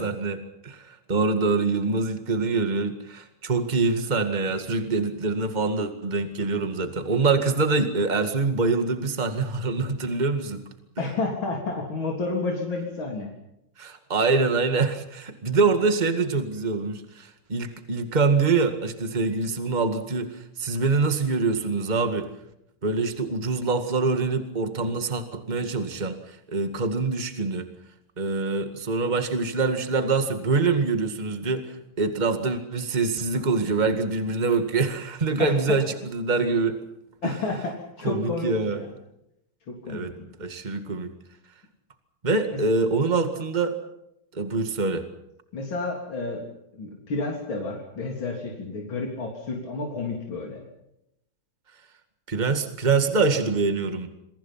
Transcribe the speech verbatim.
sahne. Doğru doğru, Yılmaz İlkan'ı görüyor. Çok keyifli sahne ya. Sürekli editlerine falan da denk geliyorum zaten. Onun arkasında da e, Ersoy'un bayıldığı bir sahne var, onu hatırlıyor musun? Motorun başındaki sahne. Aynen aynen. Bir de orada şey de çok güzel olmuş. İlk, İlkan diyor ya işte, sevgilisi bunu aldatıyor. Siz beni nasıl görüyorsunuz abi? Böyle işte ucuz laflar öğrenip ortamda satmaya çalışan, e, kadın düşkünü. e, sonra başka bir şeyler bir şeyler daha söylüyor. Böyle mi görüyorsunuz diyor. Etrafta bir sessizlik oluşuyor. Herkes birbirine bakıyor. Ne kadar güzel açıkladı der gibi. Çok Komik komik ya. ya. Çok komik. Evet, aşırı komik. Ve e, onun altında e, buyur söyle. Mesela e, Prens de var benzer şekilde. Garip, absürt ama komik böyle. Prens Prens'i de aşırı beğeniyorum.